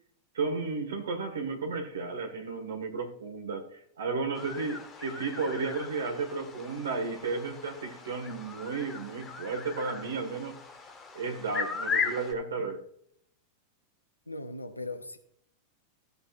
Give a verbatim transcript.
Son, son cosas así muy comerciales, así no, no muy profundas. Algo no sé si, si sí podría considerarse profunda y que es ciencia ficción muy, muy fuerte para mí, al menos es Dark, no sé si la llegaste a ver. No, no, pero sí.